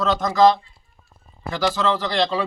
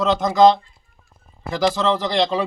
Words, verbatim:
Tanka, Kata Sora, Yakolo.